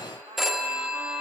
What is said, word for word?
(no speech)